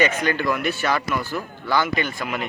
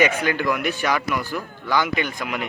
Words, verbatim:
Excellent గా ఉంది. Short nose, long tail సంబంధించి